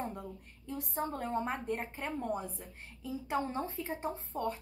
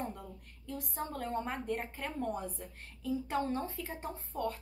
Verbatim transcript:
sândalo. E o sândalo é uma madeira cremosa, então não fica tão forte